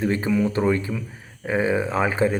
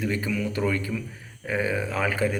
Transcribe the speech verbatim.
ഇത് വെക്കും മൂത്രമൊഴിക്കും, ആൾക്കാർ